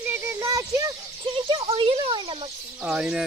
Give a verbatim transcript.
Çünkü oyun oynamak istiyorum. Aynen.